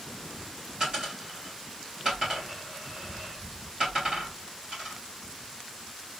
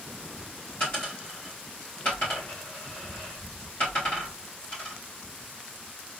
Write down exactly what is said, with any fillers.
(no speech)